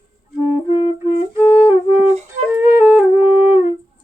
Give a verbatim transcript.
(no speech)